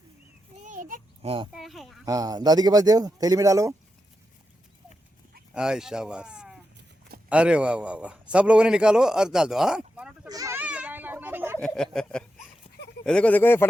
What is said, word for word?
हाँ हाँ, दादी के पास दे, थैली में डालो। आय शाबाश, अरे वाह वाह वाह, सब लोगों ने निकालो और डाल दो। हाँ देखो देखो ये